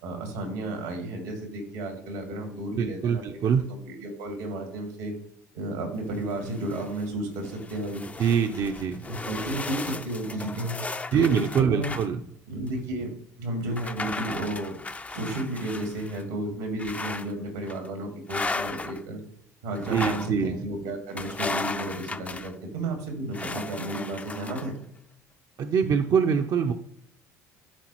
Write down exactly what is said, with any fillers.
अ, आसानियाँ आई हैं। जैसे देखिए आजकल अगर हम दूर भी रहते हैं बिल्कुल, ना अपने बिल्कुल। किसी को हम वीडियो कॉल के माध्यम से अ, अपने परिवार से जुड़ाव महसूस कर सकते हैं और उनसे जी, जी, जी। बातचीत शुरू करते हो इज़िली। जी, तो बिल्कुल, बिल्कुल। उम, देखिए हम जो है वो भी अ, सोशल मीडिया जैसे है तो उसमें भी देखिए हम जो अपने परिवार वालों की पोस्ट को देखकर हाल-चाल जी, जान सकते हैं जी। कि वो क्या कर रहे हैं, स्टोरीज़ वगैरह जैसे डाली जाती हैं। तो मैं आपसे पूछना चाहता हूँ क्या आप मेरी बात से सहमत हैं? जी, बिल्कुल, बिल्कुल।